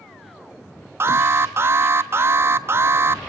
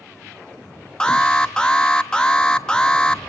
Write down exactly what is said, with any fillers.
(no speech)